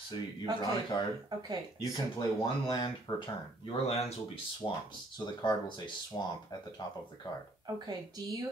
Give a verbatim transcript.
So you, you've okay. drawn a card. Okay. You so can play one land per turn. Your lands will be swamps, so the card will say swamp at the top of the card. Okay. Do you